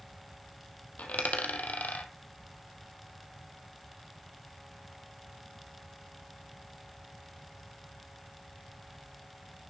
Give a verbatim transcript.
(no speech)